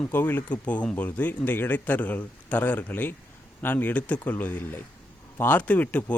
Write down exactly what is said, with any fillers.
கோவிலுக்கு போகும்பொழுது இந்த இடைத்தரகர்கள் தரகர்களை நான் எடுத்துக்கொள்வதில்லை. பார்த்துவிட்டு போ